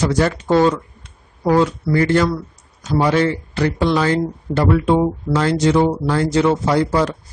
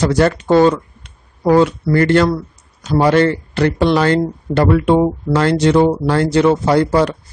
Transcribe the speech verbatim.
subject code और medium हमारे triple nine double two nine zero nine zero five पर